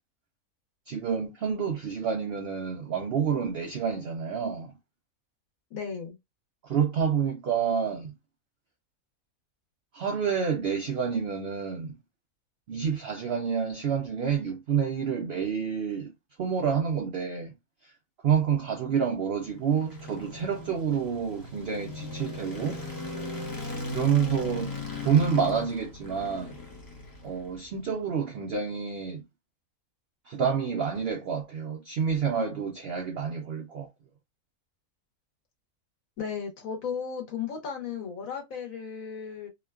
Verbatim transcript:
지금 편도 두 시간이면은 왕복으로는 네 시간이잖아요. 네. 그렇다 보니까 하루에 네 시간이면은 이십사 시간이라는 시간 중에 육분의 일을 매일 소모를 하는 건데 그만큼 가족이랑 멀어지고 저도 체력적으로 굉장히 지칠 테고 그러면서 돈은 많아지겠지만 어, 심적으로 굉장히 부담이 많이 될 것 같아요. 취미 생활도 제약이 많이 걸릴 것 같고요. 네, 저도 돈보다는 워라밸을